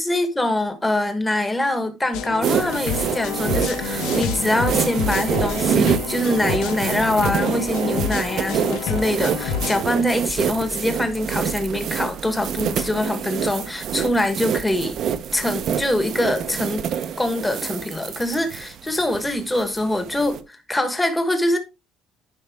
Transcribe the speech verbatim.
是一种呃奶酪蛋糕，然后他们也是讲说，就是你只要先把这些东西，就是奶油、奶酪啊，然后一些牛奶啊什么之类的搅拌在一起，然后直接放进烤箱里面烤多少度就多少分钟，出来就可以成就有一个成功的成品了。可是就是我自己做的时候，就烤出来过后就是